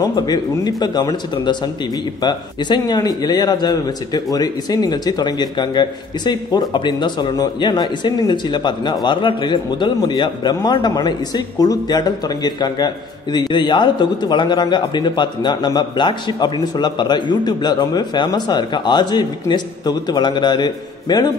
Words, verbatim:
ரொம்ப பேர் உன்னிப்பா கவனிச்சுட்டு இருந்த சன் டிவி இப்ப இசைஞானி இளையராஜாவை வச்சுட்டு ஒரு இசை நிகழ்ச்சி தொடங்கி இருக்காங்க. இசை போர் அப்படின்னு தான் சொல்லணும். ஏன்னா இசை நிகழ்ச்சியில பாத்தீங்கன்னா வரலாற்றில் முதல் முறையா பிரம்மாண்டமான இசை குழு தேடல் தொடங்கி இருக்காங்க. இது இதை யாரு தொகுத்து வழங்குறாங்க அப்படின்னு பாத்தீங்கன்னா நம்ம பிளாக் ஷிப் அப்படின்னு சொல்லப்படுற யூடியூப்ல ரொம்பவே ஃபேமஸா இருக்க ஆர்ஜே விக்னேஷ் தொகுத்து வழங்குறாரு. மேலும்